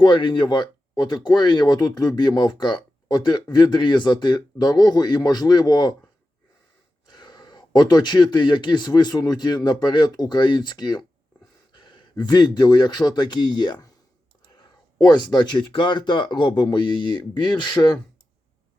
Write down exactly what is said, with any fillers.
коренєва, от коренєва тут Любімовка, от відрізати дорогу і, можливо, оточити якісь висунуті наперед українські відділи, якщо такі є. Ось, значить, карта, робимо її більше.